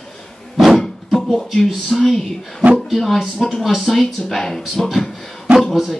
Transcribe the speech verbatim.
But what do you say? What did I? What do I say to Babs? What, what do I say?